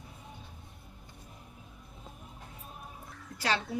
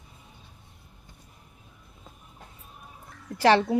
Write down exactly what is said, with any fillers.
চাল কুমড়ো